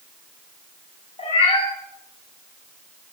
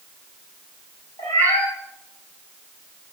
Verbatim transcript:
(no speech)